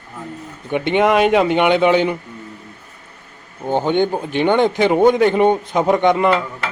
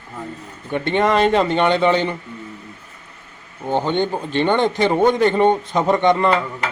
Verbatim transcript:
ਗੱਡੀਆਂ ਐ ਜਾਂਦੀਆਂ ਆਲੇ ਦੁਆਲੇ ਨੂੰ। ਉਹੋ ਜਿਹੇ ਜਿਨ੍ਹਾਂ ਨੇ ਉੱਥੇ ਰੋਜ਼ ਦੇਖ ਲਓ ਸਫ਼ਰ ਕਰਨਾ